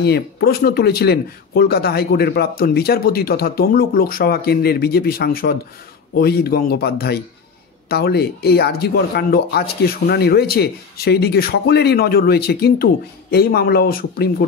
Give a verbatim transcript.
নিয়ে প্রশ্ন তুলেছিলেন কলকাতা হাইকোর্টের প্রাক্তন বিচারপতি তথা তমলুক লোকসভা কেন্দ্রের বিজেপি সাংসদ অভিজিৎ গঙ্গোপাধ্যায়। তাহলে এই আরজিকর কাণ্ড আজকে শুনানি রয়েছে, সেই দিকে সকলেরই নজর রয়েছে, কিন্তু এই মামলাও সুপ্রিম কোর্ট